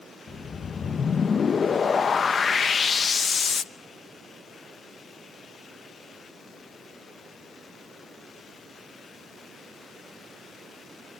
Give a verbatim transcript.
(no speech)